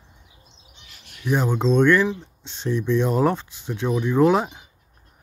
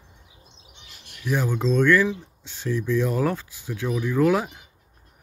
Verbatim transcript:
Here we go again, C B R Lofts, the Geordie roller.